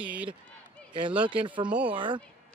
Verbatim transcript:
and looking for more.